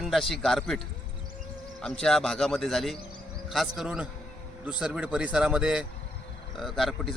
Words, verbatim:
अशी गारपीट आमच्या भागामध्ये झाली। खास करून दुसरबीड परिसरामध्ये गारपिटीचा